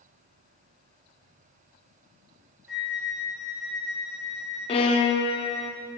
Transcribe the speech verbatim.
(no speech)